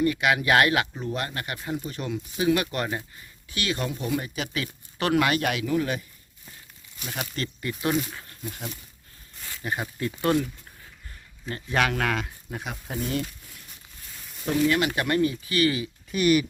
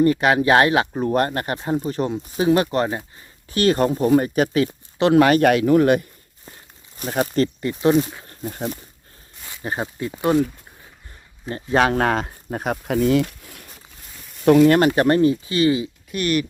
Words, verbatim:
มีการย้ายหลักรั้วนะครับท่านผู้ชมซึ่งเมื่อก่อนเนี่ยที่ของผมจะติดต้นไม้ใหญ่นู่นเลยนะครับติดติดต้นนะครับนะครับติดต้นเนี่ยยางนานะครับคราวนี้ตรงนี้มันจะไม่มีที่ที่